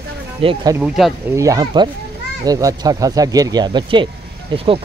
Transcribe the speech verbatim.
एक खरबूजा यहाँ पर अच्छा खासा गिर गया। बच्चे इसको